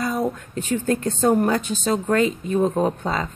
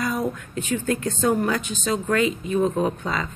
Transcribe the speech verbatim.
that you think is so much and so great, you will go apply